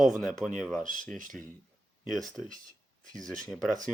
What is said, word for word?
umowne, ponieważ jeśli jesteś fizycznie pracujący,